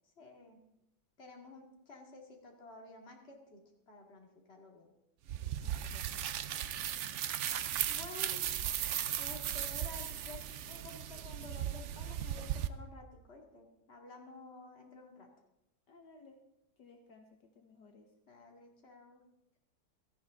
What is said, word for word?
Sí, tenemos un chancecito todavía más que Stitch para planificarlo bien. Bueno, este, era ya un poquito con dolor de espalda, me voy a acostar un ratico, ¿viste? Hablamos entre un rato. Ah, dale, que descanse, que te mejores. Dale, chao.